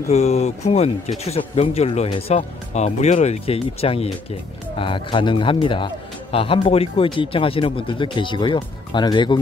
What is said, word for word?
그 궁은 이제 추석 명절로 해서 어, 무료로 이렇게 입장이 이렇게 아, 가능합니다. 아, 한복을 입고 이제 입장하시는 분들도 계시고요. 많은 외국